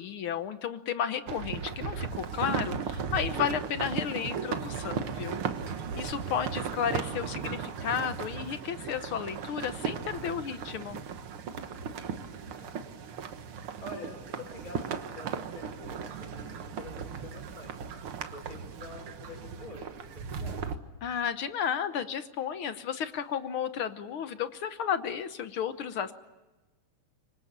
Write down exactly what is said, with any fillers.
ou então um tema recorrente que não ficou claro, aí vale a pena reler a introdução, viu? Isso pode esclarecer o significado e enriquecer a sua leitura sem perder o ritmo. Ah, de nada, disponha. Se você ficar com alguma outra dúvida ou quiser falar desse ou de outros assuntos,